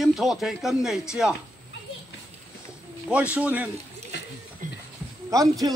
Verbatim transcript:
金拖提跟你食，我孙人，感情。